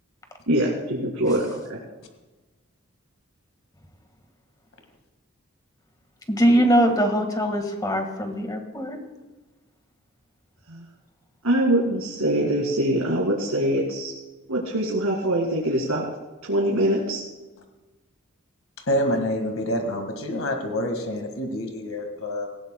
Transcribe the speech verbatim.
Yeah, she's in Florida, okay. Do you know if the hotel is far from the airport? I wouldn't say, let's see, I would say it's, what, Teresa, how far you think it is? About twenty minutes? It might not even be that long, but you don't have to worry, Shane. If you get here, uh,